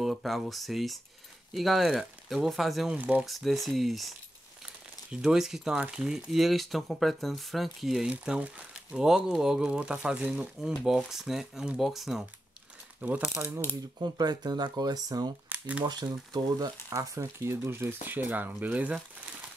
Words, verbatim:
para vocês. E galera, eu vou fazer um unboxing desses dois que estão aqui e eles estão completando franquia. Então logo logo eu vou estar tá fazendo um unboxing, né? Um unboxing não. Eu vou estar tá fazendo um vídeo completando a coleção e mostrando toda a franquia dos dois que chegaram, beleza?